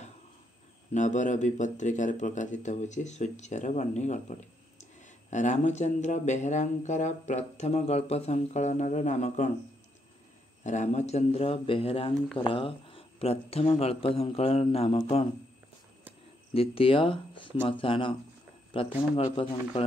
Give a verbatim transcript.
नवरवि पत्रिकार प्रकाशित होइछि सूर्यर बन्नी गल्पटी। रामचंद्र बेहेरांकर प्रथम गल्प संकलनर नाम कौन? रामचंद्र बेहेरांकर प्रथम गल्प संकलन नाम कौन? द्वितीय श्मशान। प्रथम गल्प संकलन